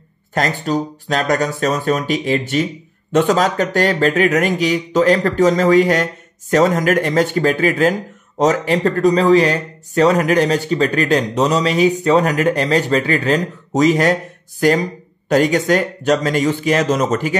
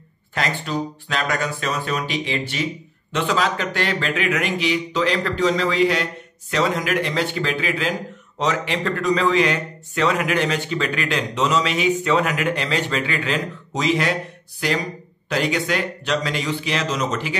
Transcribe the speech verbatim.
Thanks to Snapdragon seven seventy eight जी। दोस्तों बात करते हैं बैटरी ड्रेनिंग की, तो एम फिफ्टी वन में हुई है सेवन हंड्रेड एम एच की बैटरी ड्रेन और एम फिफ्टी टू में हुई है सेवन हंड्रेड एम एच की बैटरी ड्रेन। दोनों में ही seven hundred M H battery drain हुई है सेम तरीके से जब मैंने यूज किया है दोनों को, ठीक है।